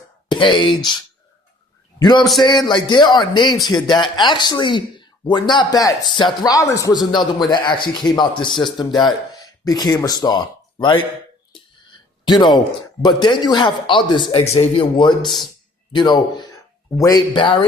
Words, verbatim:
Paige. You know what I'm saying? Like, there are names here that actually were not bad. Seth Rollins was another one that actually came out this system that became a star, right? You know, but then you have others, Xavier Woods, you know, Wade Barrett.